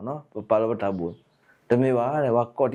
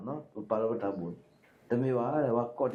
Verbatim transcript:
နော်ပါလဝတ်တာဘူးတမေပါတဲ့ဝါကော့